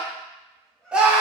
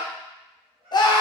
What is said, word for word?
(no speech)